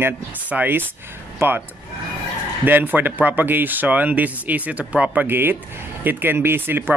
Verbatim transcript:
size pot. Then for the propagation, this is easy to propagate. It can be easily propagated